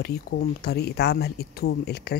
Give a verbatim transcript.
أوريكم طريقة عمل الثوم الكريسبي